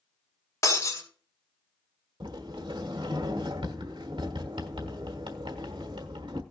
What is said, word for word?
(no speech)